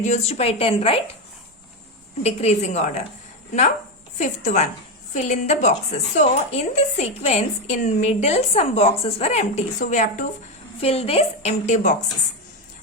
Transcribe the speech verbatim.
reduced by ten, right? Decreasing order. Now fifth one, fill in the boxes. So in this sequence, in middle some boxes were empty. So we have to fill these empty boxes.